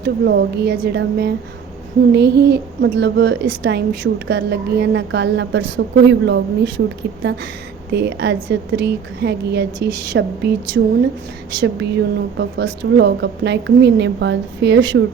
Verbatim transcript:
Vlog ਹੀ ਆ ਜਿਹੜਾ ਮੈਂ ਹੁਣੇ ਹੀ ਮਤਲਬ ਇਸ ਟਾਈਮ ਸ਼ੂਟ ਕਰਨ ਲੱਗੀ ਹਾਂ। ਨਾ ਕੱਲ੍ਹ ਨਾ ਪਰਸੋਂ ਕੋਈ ਵਲੌਗ ਨਹੀਂ ਸ਼ੂਟ ਕੀਤਾ। ਅਤੇ ਅੱਜ ਤਰੀਕ ਹੈਗੀ ਆ ਜੀ ਛੱਬੀ ਜੂਨ ਛੱਬੀ ਜੂਨ ਨੂੰ ਆਪਾਂ ਫਸਟ ਵਲੌਗ ਆਪਣਾ ਇੱਕ ਮਹੀਨੇ ਬਾਅਦ ਫਿਰ ਸ਼ੂਟ